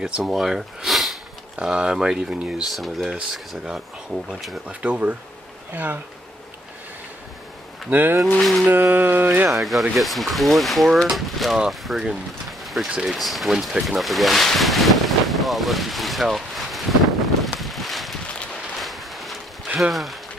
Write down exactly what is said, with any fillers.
Get some wire. Uh, I might even use some of this because I got a whole bunch of it left over. Yeah. Then, uh, yeah, I gotta get some coolant for her. Oh, friggin' frick sakes. Wind's picking up again. Oh, look, you can tell.